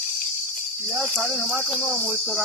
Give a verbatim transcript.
यार सारे हमारे को ना मोहित